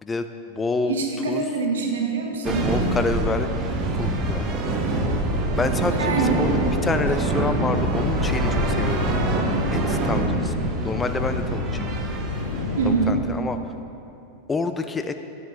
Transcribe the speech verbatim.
Bir de bol Hiç tuz denemedin, düşünebiliyor ve musun? bol karabiber, pul biber. Ben sadece bizim orada bir tane restoran vardı. Onun şeyini çok seviyorum. Et tantunisi. Normalde ben de tavukçuyum. Hı Tavuk hı. tantuni ama oradaki et